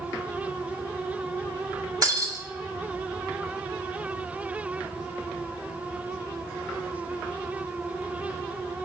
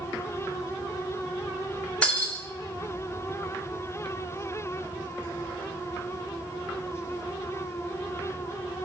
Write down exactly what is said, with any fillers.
(no speech)